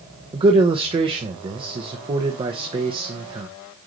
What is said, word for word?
A good illustration of this is afforded by space and time.